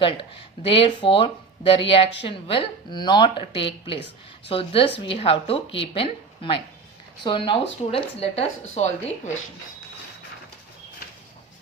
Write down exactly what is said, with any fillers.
difficult. Therefore, the reaction will not take place. So this we have to keep in mind. So now students, let us solve the questions.